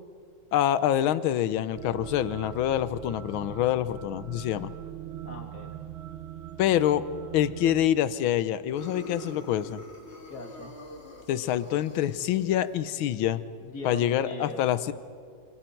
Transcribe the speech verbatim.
a- adelante de ella, en el carrusel, en la rueda de la fortuna, perdón, en la rueda de la fortuna, así se llama. Ah, ok. Pero él quiere ir hacia ella. ¿Y vos sabéis qué hace el loco ese? ¿Qué hace? Se saltó entre silla y silla para Dios llegar hasta mío. la, si-